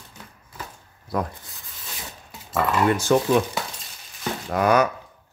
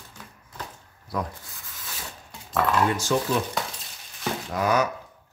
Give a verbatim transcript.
Rồi, à, nguyên xốp luôn. Đó,